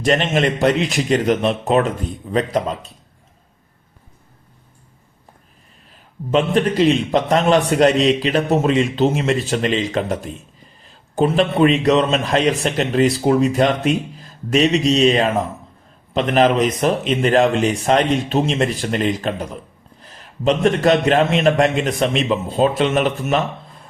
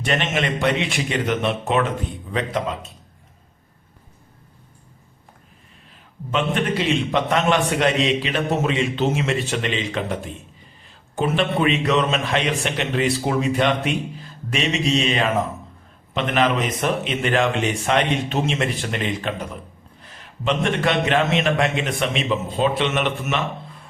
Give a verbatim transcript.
ജനങ്ങളെ പരീക്ഷിക്കരുതെന്ന് കോടതി വ്യക്തമാക്കി. ബന്തെടുക്കലിൽ പത്താം ക്ലാസ്സുകാരിയെ കിടപ്പുമുറിയിൽ തൂങ്ങി മരിച്ച നിലയിൽ കണ്ടെത്തി. Kundamkuzhi government higher secondary school വിദ്യാർത്ഥി ദേവികയെയാണ് പതിനാറ് വയസ്സ് ഇന്ന് രാവിലെ സാരിയിൽ തൂങ്ങി മരിച്ച നിലയിൽ കണ്ടത്. ബന്തെടുക്ക ഗ്രാമീണ ബാങ്കിന് സമീപം ഹോട്ടൽ നടത്തുന്ന